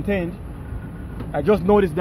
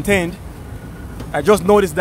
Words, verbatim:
I just noticed that